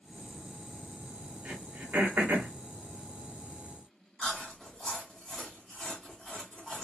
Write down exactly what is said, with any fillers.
(no speech)